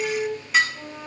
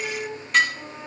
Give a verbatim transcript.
(no speech)